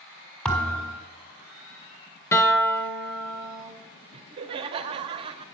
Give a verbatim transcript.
(no speech)